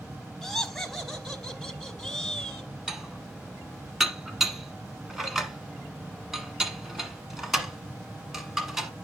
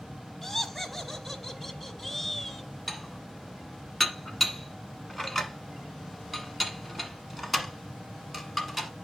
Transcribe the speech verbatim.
(no speech)